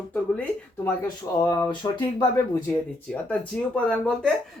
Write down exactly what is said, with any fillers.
উত্তরগুলি তোমাকে সঠিকভাবে বুঝিয়ে দিচ্ছি। অর্থাৎ জি উপাদান বলতে